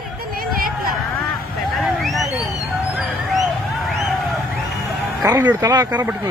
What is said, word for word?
కర్ర చూడు, తల కర్ర పట్టుకో.